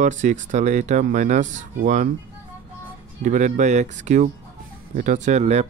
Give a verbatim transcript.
power six, তাহলে এটা minus one divided by x cube, এটা হচ্ছে লেফট